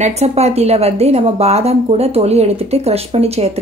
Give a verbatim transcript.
nut சப்பாத்தியில் வந்து நம்ம பாதாம் கூட தொலி எடுத்துட்டு க்ரஷ் பண்ணி சேர்த்து